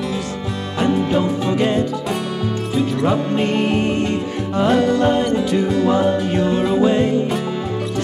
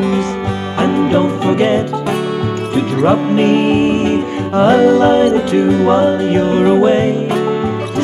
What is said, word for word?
And don't forget to drop me a line or two while you're away.